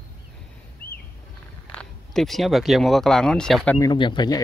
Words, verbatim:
Tipsnya bagi yang mau ke Kelangon, siapkan minum yang banyak ya.